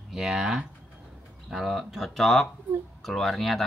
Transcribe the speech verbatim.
ya. Kalau cocok keluarnya